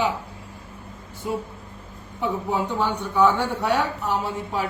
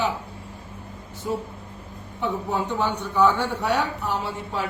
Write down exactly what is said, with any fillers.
ਸੋ ਭਗਵੰਤ ਮਾਨ ਸਰਕਾਰ ਨੇ ਦਿਖਾਇਆ, ਆਮ ਆਦਮੀ ਪਾਰਟੀ